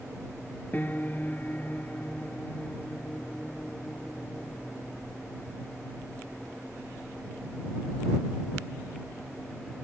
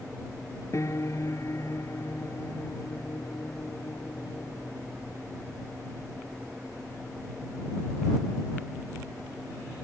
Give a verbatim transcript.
(no speech)